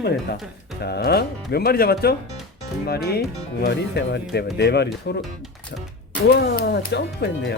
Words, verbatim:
했다. 자, 몇 마리 잡았죠? 한 마리, 두 마리, 세 마리, 네 마리, 네 마리 서로. 자, 우와, 점프했네요.